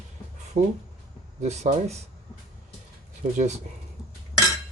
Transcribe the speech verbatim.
full the size, so just